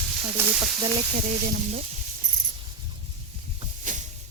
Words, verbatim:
ನೋಡಿ, ಈ ಪಕ್ಕದಲ್ಲೇ ಕೆರೆ ಇದೆ ನಮ್ಮದು.